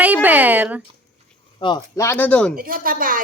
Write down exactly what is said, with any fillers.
Driver. Oh, lakad na doon. Ikaw tabay.